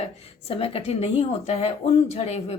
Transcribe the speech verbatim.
समय कठिन नहीं होता है, उन झड़े हुए